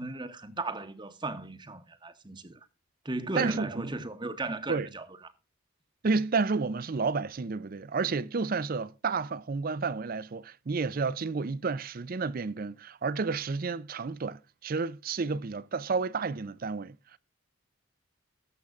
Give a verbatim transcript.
从一个很大的一个范围上面来分析的。对于个人来说，确实我没有站在个人的角度上。对，但是我们是老百姓，对不对？而且就算是大范宏观范围来说，你也是要经过一段时间的变更，而这个时间长短其实是一个比较大、稍微大一点的单位。